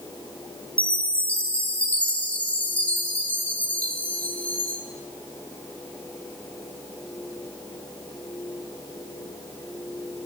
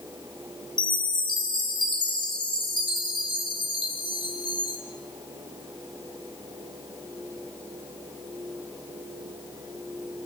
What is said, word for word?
(no speech)